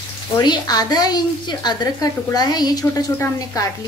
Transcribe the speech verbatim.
और ये आधा इंच अदरक का टुकड़ा है, ये छोटा छोटा हमने काट लिया।